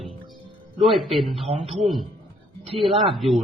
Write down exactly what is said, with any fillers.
ด้วยเป็นท้องทุ่งที่ราบอยู่